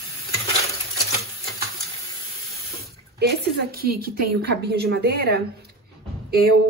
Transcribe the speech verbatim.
Esses aqui que tem o cabinho de madeira, eu